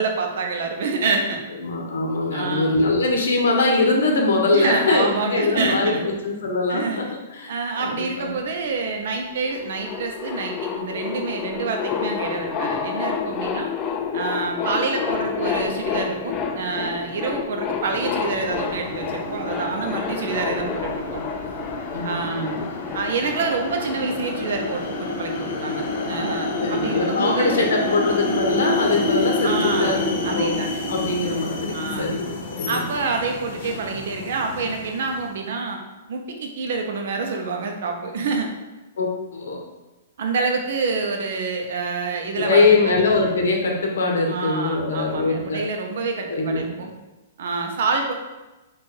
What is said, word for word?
பார்த்தாங்க எல்லாருமே. ஆமாங்க. அது ஒரு நல்ல விஷயமா தான் இருந்தது முதல்ல. ஆமாங்க. என்ன மாறி போச்சுன்னு சொல்லலாம். அ அப்படி இருக்கும்போது நைட்டு, நைட் ட்ரெஸ்ஸு, நைட்டி இந்த ரெண்டுமே ரெண்டு வார்த்தைக்குமே அங்க இடம் இருக்கு. என்ன இருக்கும் அப்படின்னா, அ காலையில போடுறதுக்கு ஒரு சுடிதார் இருக்கும். அ இரவு போடுறதுக்கு பழைய சுடிதார் ஏதாவது ஒண்ணு எடுத்து வச்சிருப்போம். அதெல்லாம் வந்து மறுபடியும் சுடிதார் ஏதாவது போட்டுட்டு இருப்போம். ஆ அ எனக்கெல்லாம் ரொம்ப சின்ன வயசுலயே சுடிதார் போட்டு போட்டு பழக்கி விட்டுட்டாங்க. அ அப்படி இருக்கும்போது மாடர்ன் செட்டப் போட்டதுக்கு பதிலா அதுக்கு பதிலா ஆ சரி சுடிதார் அதேதாங்க. அப்படிங்கிற மாதிரி. ஆ சரி. அப்ப அதை போட்டுட்டே பழகிட்டே இருக்கேன். அப்ப எனக்கு என்ன ஆகும் அப்படின்னா, முட்டிக்கு கீழ இருக்கணும்னு வேற சொல்லுவாங்க டாப்பு. ஓ! அந்த அளவுக்கு ஒரு அ இதுல உடை மேல வளர்ந்துட்டோம். ஒரு பெரிய கட்டுப்பாடு ஆ இருக்குங்களோ உங்க ஆமாங்க. வீட்ல. உடையில ரொம்பவே கட்டுப்பாடு சரிங்க. இருக்கும். ஆ சால் போட்